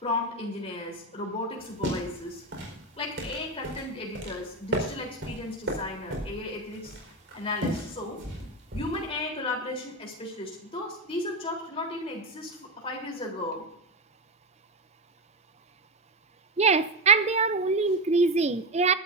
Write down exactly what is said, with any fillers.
prompt engineers, robotic supervisors, like A I content editors, digital experience designer, A I ethics analysts. So, human A I collaboration specialist. Those these are jobs did not even exist five years ago. Yes, and they are only increasing. A I